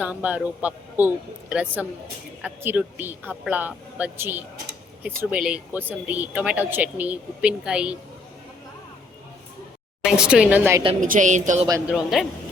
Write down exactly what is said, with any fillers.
ಸಾಂಬಾರು, ಪಪ್ಪು, ರಸಂ, ಅಕ್ಕಿ ರೊಟ್ಟಿ, ಹಪ್ಪಳ, ಬಜ್ಜಿ, ಹೆಸರುಬೇಳೆ, ಕೋಸಂಬರಿ, ಟೊಮೆಟೊ ಚಟ್ನಿ, ಉಪ್ಪಿನಕಾಯಿ. ನೆಕ್ಸ್ಟು ಇನ್ನೊಂದು ಐಟಮ್ ವಿಜಯ್ ಏನು ತೊಗೊಬಂದರು ಅಂದರೆ